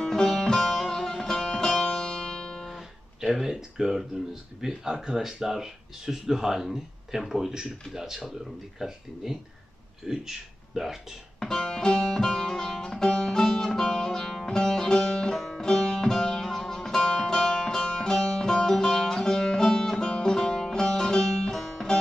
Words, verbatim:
Evet, gördüğünüz gibi arkadaşlar süslü halini tempoyu düşürüp bir daha çalıyorum. Dikkatli dinleyin. üç, dört.